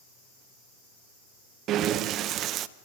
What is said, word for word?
(no speech)